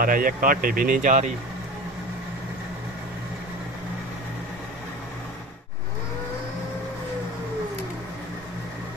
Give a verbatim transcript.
ये घाटे भी नहीं जा रही।